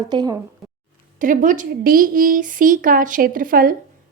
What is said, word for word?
जानते हैं। त्रिभुज डी ई सी का क्षेत्रफल